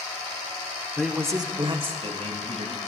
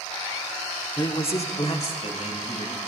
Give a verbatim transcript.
But it was his blasphemy